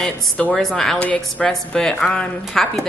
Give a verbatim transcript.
stores on AliExpress, but I'm happy that